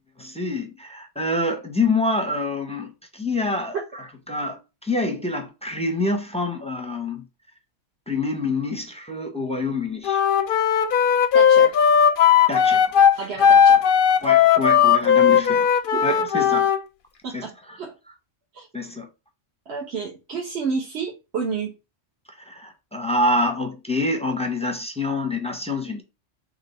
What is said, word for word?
Si. Euh, dis-moi, euh, qui a, en tout cas, qui a été la première femme euh, Premier ministre au Royaume-Uni? Thatcher. Thatcher. Margaret Thatcher. Ouais, ouais, ouais, la dame de fer. Ouais, c'est ça. C'est ça. C'est ça. Ok. Que signifie ONU? Ah, ok. Organisation des Nations Unies.